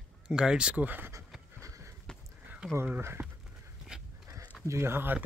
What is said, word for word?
guides को और जो यहाँ आते